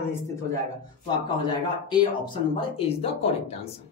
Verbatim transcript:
स्थित हो जाएगा, तो आपका हो जाएगा ए, option number A is the correct answer.